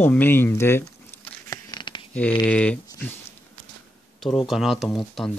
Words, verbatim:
をメインで、えー、撮ろうかなと思ったん